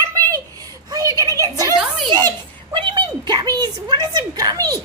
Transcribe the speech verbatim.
me? Oh, you're gonna get so sick. What do you mean gummies? What is a gummy?